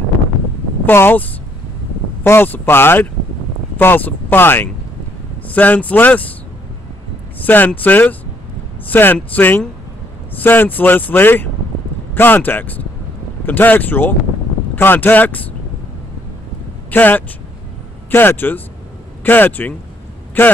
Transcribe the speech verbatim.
false, falsified, falsifying, senseless, senses, sensing, senselessly, context, contextual, context, catch, catches, catching,